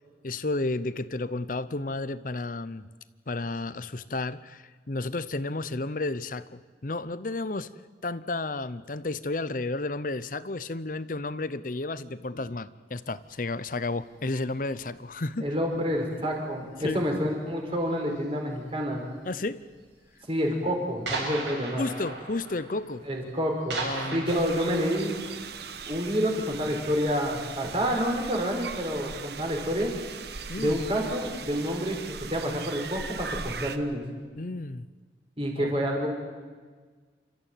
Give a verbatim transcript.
Eso de, de que te lo contaba tu madre para, para asustar, nosotros tenemos el hombre del saco. No, no tenemos tanta, tanta historia alrededor del hombre del saco, es simplemente un hombre que te lleva si te portas mal. Ya está, se, se acabó. Ese es el hombre del saco. El hombre del saco. Eso me Sí. suena mucho a una leyenda mexicana. ¿Ah, sí? Sí, el Coco, algo se llama. Justo, justo el coco. El Coco. Sí, yo, yo me leí un libro que contaba la historia pasada, no mucho real, pero contaba la historia de un caso de un hombre que se hacía pasar por el Coco para secuestrar niños. Mm. Y que fue algo